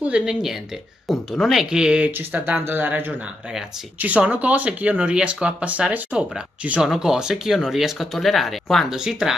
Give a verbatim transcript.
Putin e niente. Punto. Non è che ci sta dando da ragionare, ragazzi. Ci sono cose che io non riesco a passare sopra. Ci sono cose che io non riesco a tollerare. Quando si tratta